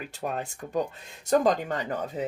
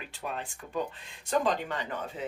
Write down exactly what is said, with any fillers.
twice, but somebody might not have heard